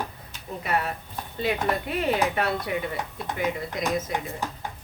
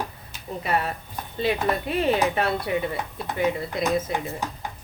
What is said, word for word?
ఇంకా ప్లేట్లోకి టర్న్ చేయడమే, తిప్పేయడమే, తిరిగేసేయడమే.